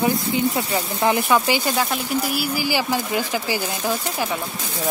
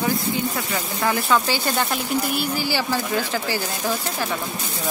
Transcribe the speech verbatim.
Screenshot রাখবেন, তাহলে শপে এসে দেখালে কিন্তু ইজিলি আপনার ড্রেসটা পেয়ে যাবেন। এটা হচ্ছে ক্যাটালগ।